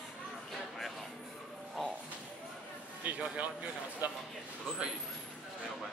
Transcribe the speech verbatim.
还好。哦，地球熊，你有想吃的吗？都可以，没有关系。